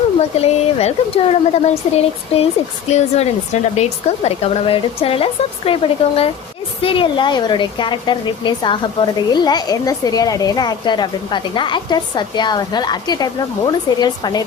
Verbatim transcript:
மக்களே, welcome to நம்ம Tamil serial express exclusive instant அப்டேட்ஸ்க்கு மறக்காம நம்ம யூடியூப் சேனலை சப்ஸ்கிரைப் பண்ணிக்கோங்க. சீரியல்ல இவருடைய கேரக்டர் ரீப்ளேஸ் ஆக போறது இல்ல. எந்த சீரியல் அடையான ஆக்டர் அப்படின்னு பாத்தீங்கன்னா ஆக்டர் சத்யா அவர்கள் அட் எ டைம்ல மூணு சீரியல்ஸ் பண்ணி